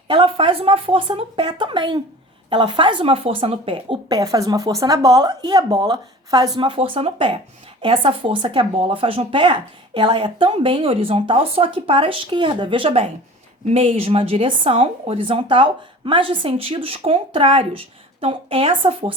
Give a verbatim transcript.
ela faz uma força no pé também. Ela faz uma força no pé. O pé faz uma força na bola e a bola faz uma força no pé. Essa força que a bola faz no pé, ela é também horizontal, só que para a esquerda. Veja bem, mesma direção, horizontal, mas de sentidos contrários. Então, essa força